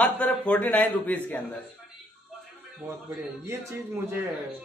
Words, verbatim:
मात्र forty nine rupees के अंदर। बहुत बढ़िया, ये चीज मुझे